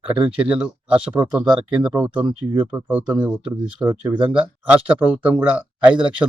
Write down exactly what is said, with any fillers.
కఠిన చర్యలు రాష్ట్ర ప్రభుత్వం ద్వారా కేంద్ర ప్రభుత్వం నుంచి యూపీ ప్రభుత్వం మీద ఒత్తిడి తీసుకువచ్చే విధంగా రాష్ట్ర ప్రభుత్వం కూడా ఐదు లక్షల